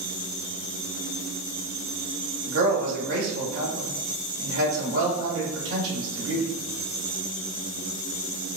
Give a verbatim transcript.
The girl was a graceful peddler and had some well-founded pretensions to beauty.